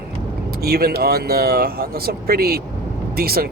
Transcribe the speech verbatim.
even on uh, on some pretty decent